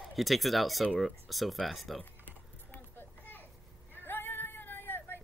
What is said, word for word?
He takes it out so so fast though.